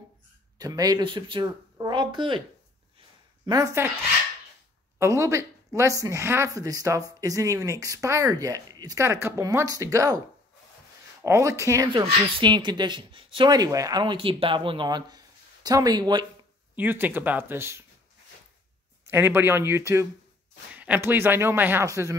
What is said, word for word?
Tomato soups are, are all good. Matter of fact, a little bit less than half of this stuff isn't even expired yet. It's got a couple months to go. All the cans are in pristine condition. So anyway, I don't want to keep babbling on. Tell me what you think about this. Anybody on YouTube? And please, I know my house isn't